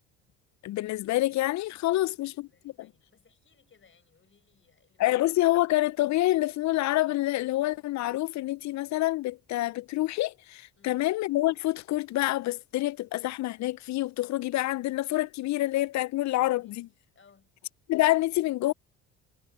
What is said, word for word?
بالنسبة لك يعني خلاص مش مشكلة. بس احكي لي كده، يعني قولي لي ايه اللي آه، بيحصل. بصي هو كان الطبيعي اللي في مول العرب اللي اللي هو المعروف ان انتي مثلا بت بتروحي مم. تمام اللي هو الفود كورت بقى، بس الدنيا بتبقى زحمة هناك فيه، وبتخرجي بقى عند النافورة الكبيرة اللي هي بتاعت مول العرب دي، اه. تبقى ان انتي من جوه